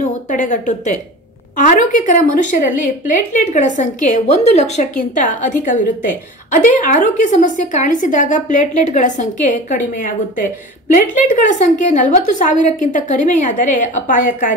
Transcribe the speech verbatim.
ತಡೆಗಟ್ಟುತ್ತೆ. ಆರೋಗ್ಯಕರ ಮನುಷ್ಯರಲ್ಲಿ ಪ್ಲೇಟ್ಲೆಟ್ಗಳ ಸಂಖ್ಯೆ ಒಂದು ಲಕ್ಷಕ್ಕಿಂತ ಅಧಿಕವಿರುತ್ತೆ. ಅದೇ ಆರೋಗ್ಯ ಸಮಸ್ಯೆ ಕಾಣಿಸಿದಾಗ ಪ್ಲೇಟ್ಲೆಟ್ಗಳ ಸಂಖ್ಯೆ ಕಡಿಮೆಯಾಗುತ್ತೆ. ಪ್ಲೇಟ್ಲೆಟ್ಗಳ ಸಂಖ್ಯೆ ನಲವತ್ತು ಸಾವಿರಕ್ಕಿಂತ ಕಡಿಮೆಯಾದರೆ ಅಪಾಯಕಾರಿ.